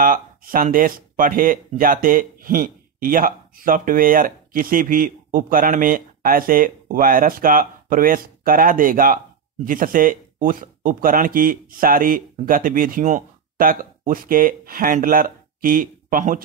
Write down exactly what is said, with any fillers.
का संदेश पढ़े जाते ही यह सॉफ्टवेयर किसी भी उपकरण में ऐसे वायरस का प्रवेश करा देगा जिससे उस उपकरण की सारी गतिविधियों तक उसके हैंडलर की पहुंच